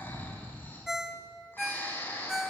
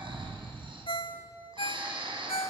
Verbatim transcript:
(no speech)